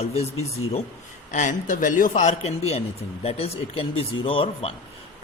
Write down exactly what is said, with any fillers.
always be zero, and the value of r can be anything, that is it can be zero or one.